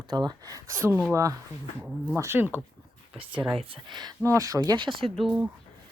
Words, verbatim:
Сунула в машинку, постирається. Ну а що, я зараз йду